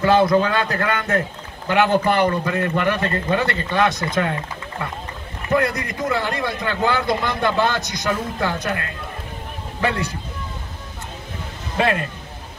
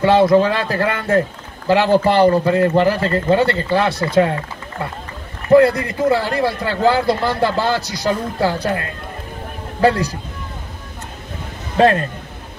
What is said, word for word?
Applauso, guardate, grande, bravo Paolo, guardate che, guardate che classe, cioè, ah. Poi addirittura arriva il traguardo, manda baci, saluta, cioè, bellissimo. Bene.